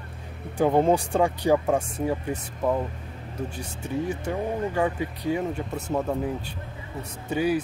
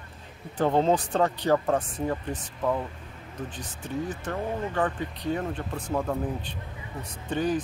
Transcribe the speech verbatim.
Então eu vou mostrar aqui a pracinha principal do distrito. É um lugar pequeno de aproximadamente uns três